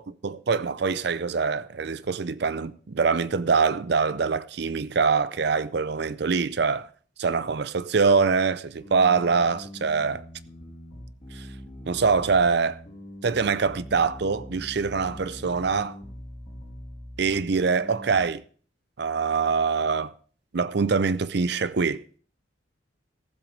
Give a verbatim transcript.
Poi, ma poi sai cos'è? Il discorso dipende veramente da- da- dalla chimica che hai in quel momento lì, cioè se c'è una conversazione, se si parla, se c'è... Non so, cioè, te ti è mai capitato di uscire con una persona e dire, ok, eh, l'appuntamento finisce qui?